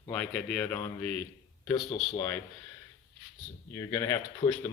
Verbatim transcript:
like I did on the pistol slide. You're going to have to push the